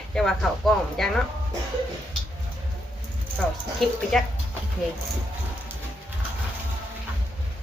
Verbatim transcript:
จะว่าเขากล้องจังเนาะเขาคลิปไปจักนี่